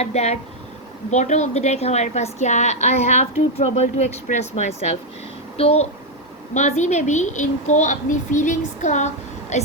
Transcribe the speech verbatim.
that bottom of the deck हमारे पास क्या है, I have to trouble to express my self. तो माजी में भी इनको अपनी फीलिंग्स का